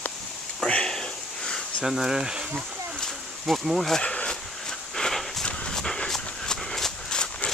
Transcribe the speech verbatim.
Sen är det mot mål här.